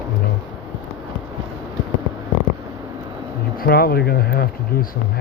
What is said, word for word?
you know, you're probably going to have to do some